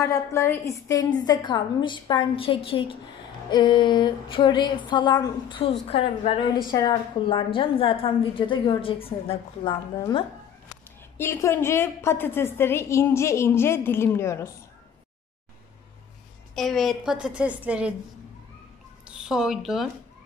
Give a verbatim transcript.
Baharatlar isteğinizde kalmış. Ben kekik, e, köri falan, tuz, karabiber öyle şeyler kullanacağım. Zaten videoda göreceksiniz ne kullandığımı. İlk önce patatesleri ince ince dilimliyoruz. Evet, patatesleri soydum.